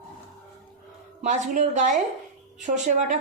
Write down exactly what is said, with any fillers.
মাছগুলোর গায়ে সর্ষে বাটা